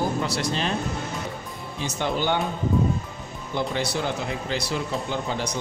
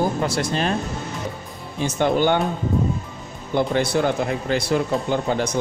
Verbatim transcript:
Prosesnya install ulang low pressure atau high pressure coupler pada